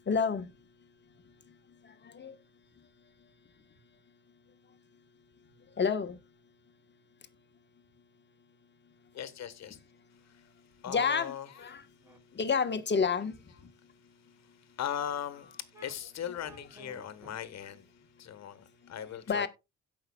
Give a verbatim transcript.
Hello? Hello? Yes, yes, yes. Jam? Uh, Gagamit sila? um, it's still running here on my end. So I will try. But